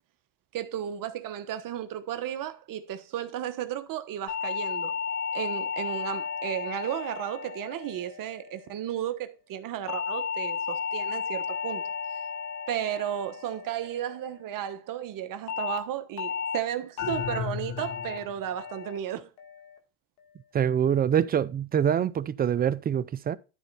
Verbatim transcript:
que tú básicamente haces un truco arriba y te sueltas de ese truco y vas cayendo en, en, una, en algo agarrado que tienes y ese, ese nudo que tienes agarrado te sostiene en cierto punto. Pero son caídas desde alto y llegas hasta abajo y se ven súper bonitos, pero da bastante miedo. Seguro. De hecho, te da un poquito de vértigo, quizá.